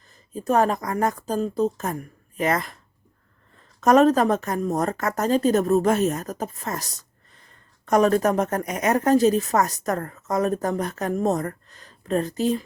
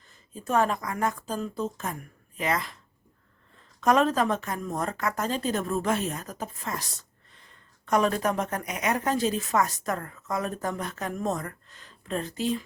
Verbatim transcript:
Itu anak-anak tentukan ya. Kalau ditambahkan more, katanya tidak berubah ya, tetap fast. Kalau ditambahkan er kan jadi faster. Kalau ditambahkan more, berarti